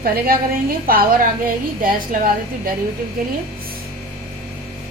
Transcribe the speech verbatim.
पहले क्या करेंगे, पावर आगे आएगी, डैश लगा देती हूँ डेरिवेटिव के लिए।